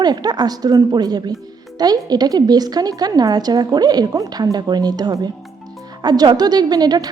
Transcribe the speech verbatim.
একটা আস্তরণ পড়ে যাবে। তাই এটাকে বেশ খানিকক্ষণ নাড়াচাড়া করে এরকম ঠান্ডা করে নিতে হবে। আর যত দেখবেন এটা